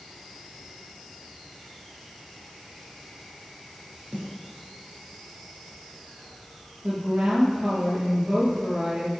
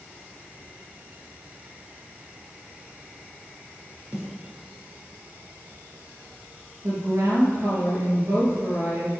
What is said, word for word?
The ground color in both varieties